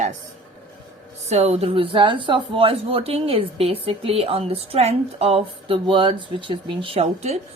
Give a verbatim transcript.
Yes. So the results of voice voting is basically on the strength of the words which has been shouted.